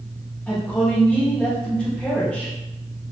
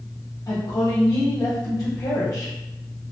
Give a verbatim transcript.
And Coligny left them to perish.